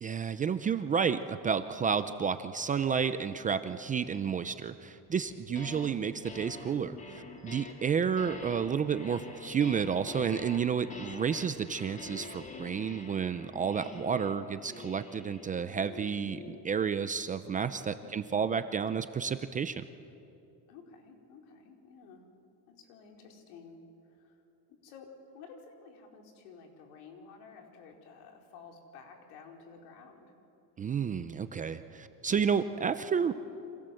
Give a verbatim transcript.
Yeah, you know, you're right about clouds blocking sunlight and trapping heat and moisture. This usually makes the days cooler. The air a little bit more humid also, and, and you know, it raises the chances for rain when all that water gets collected into heavy areas of mass that can fall back down as precipitation. Mm, okay. So, you know, after